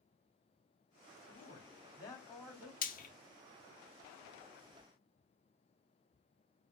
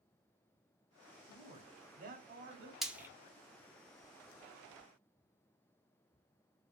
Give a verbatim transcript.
That far,